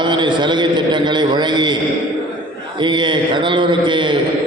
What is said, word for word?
சலுகை திட்டங்களை வழங்கி இங்கே கடலூருக்கு